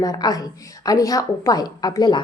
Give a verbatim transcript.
आहे आणि हा उपाय आपल्याला